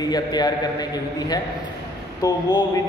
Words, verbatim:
या तैयार करने की विधि है, तो वो विधि